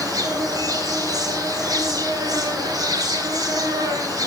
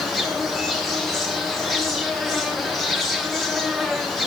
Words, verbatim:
(no speech)